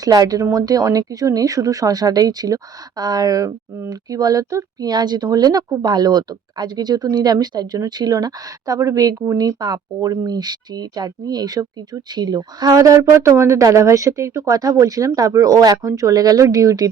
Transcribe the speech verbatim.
স্যালাডের মধ্যে অনেক কিছু নেই, শুধু শসাটাই ছিল। আর কি বলতো, পেঁয়াজ হলে না খুব ভালো হতো। আজকে যেহেতু নিরামিষ তার জন্য ছিল না। তারপরে বেগুনি, পাঁপড়, মিষ্টি, চাটনি এইসব কিছু ছিল। খাওয়া দাওয়ার পর তোমাদের দাদাভাইয়ের সাথে একটু কথা বলছিলাম, তারপর ও এখন চলে গেল ডিউটি।